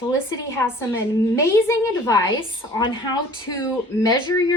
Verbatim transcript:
Felicity has some amazing advice on how to measure your